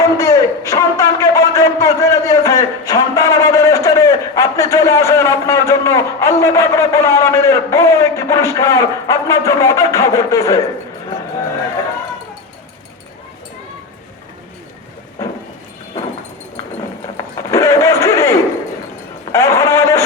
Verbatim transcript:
দিয়ে সন্তানকে পর্যন্ত ছেড়ে দিয়েছে। সন্তান আমাদের স্টেজে আপনি চলে আসেন, আপনার জন্য আল্লাহ পাক রব্বুল আলামিনের বড় একটি পুরস্কার আপনার জন্য অপেক্ষা করতেছে।